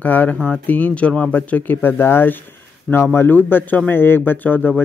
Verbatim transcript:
car हाँ तीन जुड़वा बच्चों की पैदाइश, नौ मौलूद बच्चों में एक बच्चा और दो